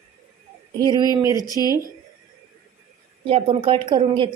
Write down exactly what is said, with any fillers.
हिरवी मिरची जी आपण कट करून घेतली